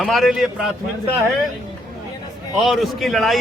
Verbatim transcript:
हमारे लिए प्राथमिकता है और उसकी लड़ाई